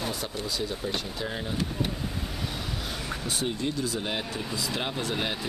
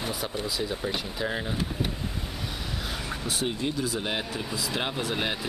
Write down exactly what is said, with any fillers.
Vou mostrar para vocês a parte interna. Possui vidros elétricos, travas elétricas.